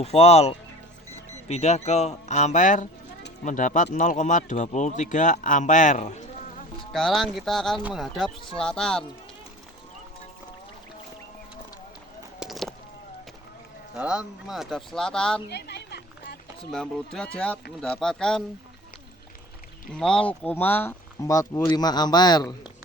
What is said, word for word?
volt, pindah ke ampere mendapat nol koma dua tiga ampere. Sekarang kita akan menghadap selatan. Dalam menghadap selatan sembilan puluh derajat mendapatkan nol koma empat lima ampere.